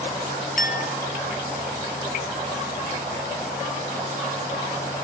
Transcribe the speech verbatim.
(no speech)